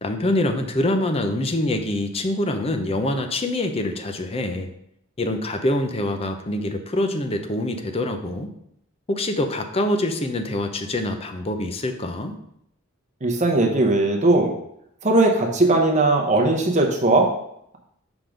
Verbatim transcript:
남편이랑은 드라마나 음식 얘기, 친구랑은 영화나 취미 얘기를 자주 해. 이런 가벼운 대화가 분위기를 풀어주는 데 도움이 되더라고. 혹시 더 가까워질 수 있는 대화 주제나 방법이 있을까? 일상 얘기 외에도 서로의 가치관이나 어린 시절 추억,